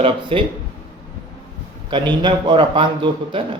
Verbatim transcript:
तरफ से कनीनक और अपांग दोष होता है ना,